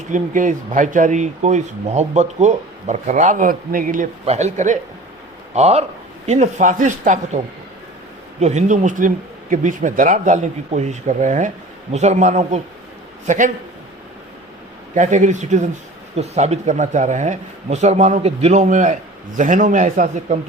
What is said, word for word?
मुस्लिम के इस भाईचारे को, इस मोहब्बत को बरकरार रखने के लिए पहल करे और इन फासिस्ट ताकतों को जो हिंदू मुस्लिम के बीच में दरार डालने की कोशिश कर रहे हैं, मुसलमानों को सेकंड कैटेगरी सिटीजन्स को साबित करना चाह रहे हैं, मुसलमानों के दिलों में, जहनों में एहसास कम